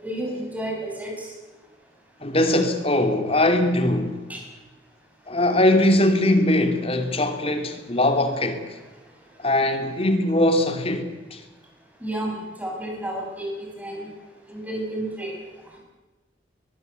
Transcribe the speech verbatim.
Do you enjoy desserts? Desserts, oh, I do. Uh, I recently made a chocolate lava cake and it was a hit. Yum, chocolate lava cake is an intelligent trait.